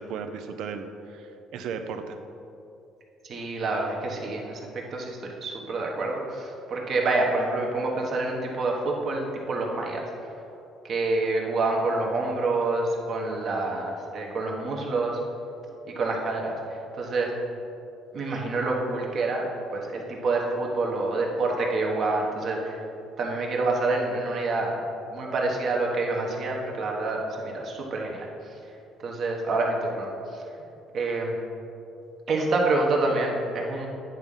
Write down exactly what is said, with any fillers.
poder disfrutar el- ese deporte. Sí, la verdad es que sí, en ese aspecto sí estoy súper de acuerdo. Porque, vaya, por ejemplo, me pongo a pensar en un tipo de fútbol tipo los mayas, que jugaban con los hombros, con las, eh, con los muslos y con las caderas. Entonces, me imagino lo cool que era, pues, el tipo de fútbol o deporte que ellos jugaban. Entonces, también me quiero basar en, en una idea muy parecida a lo que ellos hacían, porque la verdad se mira súper genial. Entonces, ahora es mi turno. Em, esta pregunta también es un